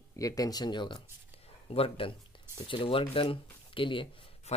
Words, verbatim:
ये टेंशन जो होगा। वर्क डन, तो चलो वर्क डन के लिए